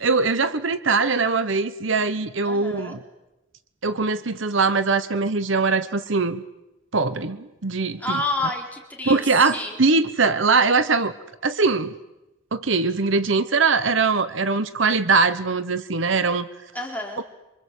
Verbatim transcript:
Eu, eu já fui pra Itália, né, uma vez, e aí eu, Aham. eu comi as pizzas lá, mas eu acho que a minha região era, tipo assim, pobre de pizza. Ai, que Porque a triste. pizza lá, eu achava, assim, ok, os ingredientes era, eram, eram de qualidade, vamos dizer assim, né? Eram Aham.